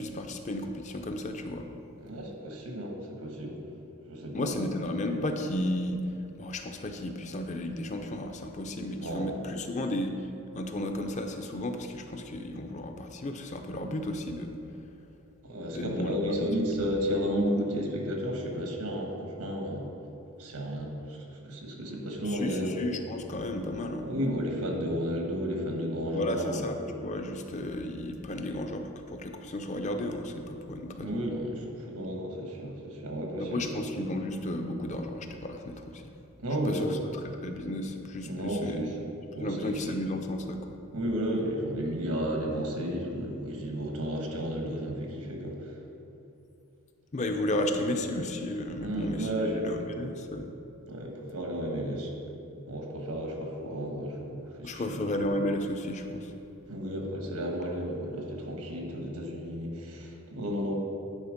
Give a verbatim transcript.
juste participer à une compétition comme ça, tu vois. Ouais, c'est possible, hein, c'est possible. Moi, ça m'étonnerait même pas qu'il... Bon, je pense pas qu'il puisse enlever la Ligue des Champions, hein, c'est impossible, mais qu'ils vont mettre plus souvent des... un tournoi comme ça assez souvent, parce que je pense qu'ils vont vouloir en participer, parce que c'est un peu leur but aussi de... Ouais, c'est pour l'Arabie Saoudite, ça attire vraiment beaucoup de téléspectateurs, je suis pas sûr, hein. Franchement, c'est rien. Est-ce que c'est passionnant? Si, si, si, je pense quand même pas mal. Hein. Oui, moi, les fans de Ronaldo, les fans de grands... Voilà, c'est ça, tu vois, juste, euh, ils prennent les grands joueurs pour que, pour que les compétitions soient regardées, hein. C'est pas pour une très... Oui, oui, c'est sûr, c'est sûr. Après, je pense qu'ils vont juste euh, beaucoup d'argent acheter par la fenêtre aussi. Non, je suis pas sûr que ce soit très très business, plus plus, j'ai l'impression qu'ils s'amusent dans ce sens-là, quoi. Oui, voilà, des milliards à dépenser, ils disent bon, autant racheter Ronaldo, ça me fait kiffer, quoi. Bah, ils voulaient racheter Messi aussi, euh, mais bon, Messi, il est là au M L S. Ouais, il préfère aller au M L S. Bon, je préfère, je préfère, je préfère aller au M L S aussi, je pense. Oui, après, c'est là, rester tranquille aux États-Unis. Non, non, non.